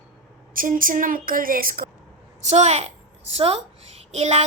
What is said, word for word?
చిన్న చిన్న ముక్కలు చేసుకో. సో సో ఇలా